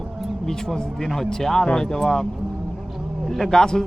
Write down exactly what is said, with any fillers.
বিশ পঁচিশ দিন হচ্ছে আর হয়তো বা গাছ